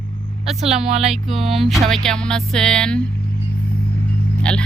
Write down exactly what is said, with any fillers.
আসসালামু আলাইকুম, সবাই কেমন আছেন?